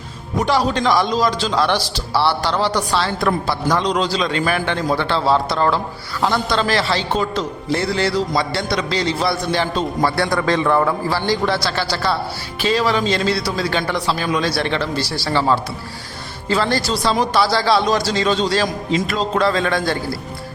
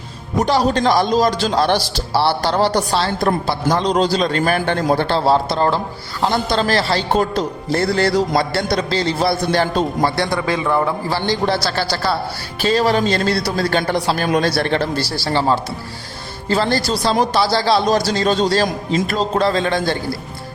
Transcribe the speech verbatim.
హుటాహుటిన అల్లు అర్జున్ అరెస్ట్, ఆ తర్వాత సాయంత్రం పద్నాలుగు రోజుల రిమాండ్ అని మొదట వార్త రావడం, అనంతరమే హైకోర్టు లేదు లేదు మధ్యంతర బెయిల్ ఇవ్వాల్సిందే అంటూ మధ్యంతర బెయిల్ రావడం, ఇవన్నీ కూడా చకాచక కేవలం ఎనిమిది తొమ్మిది గంటల సమయంలోనే జరగడం విశేషంగా మారుతుంది. ఇవన్నీ చూసాము. తాజాగా అల్లు అర్జున్ ఈరోజు ఉదయం ఇంట్లో కూడా వెళ్ళడం జరిగింది.